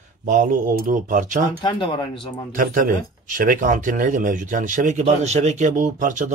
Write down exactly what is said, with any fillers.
bağlı olduğu parça. Anten de var aynı zamanda. Tabii tabii. Şebeke antenleri de mevcut. Yani şebeke bazen evet. şebeke bu parçada